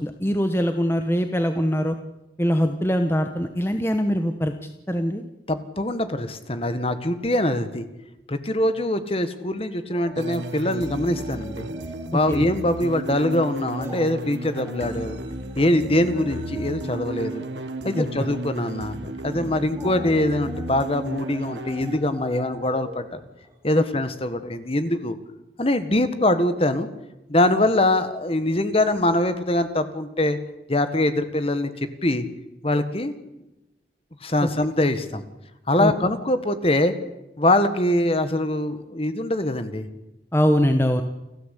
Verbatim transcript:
ఈరోజు ఎలాగున్నారు, రేపు ఎలాగున్నారో, వీళ్ళ హద్దులు ఏమైనా దాటుతున్నారు, ఇలాంటివి ఏమైనా మీరు పరీక్షిస్తారండి? తప్పకుండా పరీక్షిస్తాను. అది నా డ్యూటీ అనేది. అది ప్రతిరోజు వచ్చే స్కూల్ నుంచి వచ్చిన వెంటనే పిల్లల్ని గమనిస్తానండి. బాబు ఏం బాబు ఇవాళ డల్గా ఉన్నాం అంటే, ఏదో టీచర్ దెబ్బలాడారు, ఏది దేని గురించి, ఏదో చదవలేదు, అయితే చదువుకున్నా అన్న. అదే మరి ఇంకోటి ఏదైనా ఉంటే బాగా మూడీగా ఉంటే, ఎందుకమ్మా ఏమైనా గొడవలు పడ్డారు, ఏదో ఫ్రెండ్స్తో గొడవ ఎందుకు అని డీప్గా అడుగుతాను. దానివల్ల నిజంగానే మన వైపు కానీ తప్పు ఉంటే జాగ్రత్తగా ఎదురు పిల్లల్ని చెప్పి వాళ్ళకి సంతయిస్తాం. అలా కనుక్కోపోతే వాళ్ళకి అసలు ఇది ఉండదు కదండి. అవునండి, అవును.